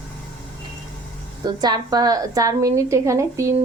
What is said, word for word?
তো চার পা চার মিনিট এখানে তিন